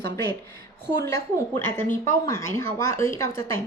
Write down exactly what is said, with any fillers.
สำเร็จคุณและคู่ของคุณอาจจะมีเป้าหมายนะคะว่าเอ้ยเราจะแต่ง